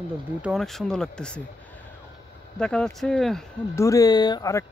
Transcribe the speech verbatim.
ভিউটা অনেক সুন্দর লাগতেছে। দেখা যাচ্ছে দূরে আরেক